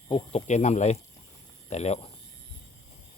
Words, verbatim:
โอ้ตกใจน้ำไหลแต่แล้ว